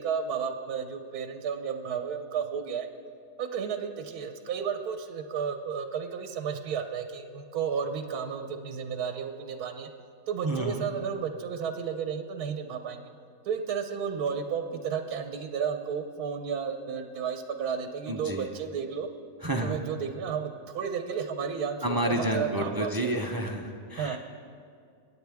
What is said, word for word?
का माँ-बाप जो पेरेंट्स हैं, उनके अभिभावक का हो गया है। और कहीं न कहीं देखिए, कई बार कुछ क क कभी-कभी समझ भी आता है कि उनको और भी काम है, उनको अपनी ज़िम्मेदारियाँ वो भी निभानी है। तो बच्चों के साथ हुँ। अगर वो बच्चों के साथ ही लगे रहेंगे तो नहीं निभा पाएँगे। तो एक तरह से वो लॉलीपॉप की तरह, कैंडी की तरह उनको फ़ोन या अ, डिवाइस पकड़ा देते हैं कि लो जी। बच्चे देख लो, तुम्हें जो देखना है, हम थोड़ी देर के लिए हमारी जान छोड़ दो, हमारी हम जान ज़रा छोड़ काम दो, कर जी। लें। हाँ।